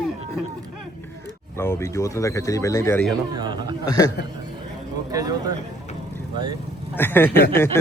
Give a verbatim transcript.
ਲਓ ਵੀ ਜੋਤ ਨੇ ਤਾਂ ਖਿੱਚਣੀ ਪਹਿਲਾਂ ਹੀ ਤਿਆਰੀ ਹੈ ਨਾ। ਓਕੇ ਜੋਤ ਬਾਏ।